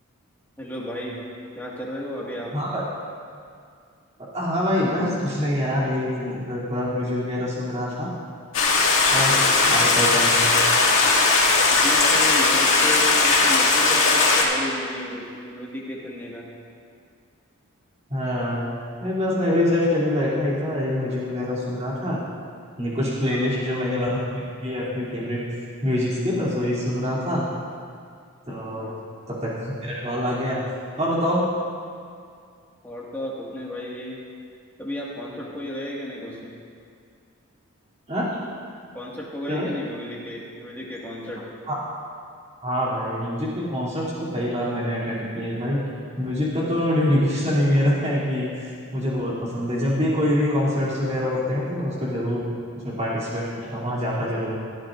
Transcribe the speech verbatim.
Hello भाई, क्या कर रहे हो अभी आप? हाँ। हाँ भाई, बस कुछ नहीं यार, यही थोड़ा म्यूजिक वगैरह सुन रहा था। और आप क्या कर रहे हो? मैं भाई घर पे मम्मी का फोन आया था भाई, वही म्यूजिक के करने का। हाँ, नहीं बस मैं भी जस्ट अभी बैठा ही था, यही म्यूजिक वगैरह सुन रहा था। ये कुछ प्लेलिस्ट जो मैंने बना रखी है अपनी फेवरेट म्यूजिक की, बस वही सुन रहा था। तो तब तक मेरा कॉल आ गया। और बताओ। और तो और कुछ नहीं भाई, यही कभी आप कॉन्सर्ट को ही गए कि नहीं कुछ? हाँ, कॉन्सर्ट को गए क्या कि भाई? नहीं, म्यूजिक के म्यूजिक के कॉन्सर्ट? हाँ। हाँ भाई, म्यूजिक के कॉन्सर्ट्स तो कई बार मैंने अटेंड किए हैं भाई। म्यूजिक का तो डेडिकेशन ही मेरा है कि मुझे बहुत पसंद है। जब भी कोई भी कॉन्सर्ट्स वगैरह होते हैं तो मैं उसको जरूर उसमें पार्टिसिपेट करता हूँ, वहाँ जाता जरूर हूँ।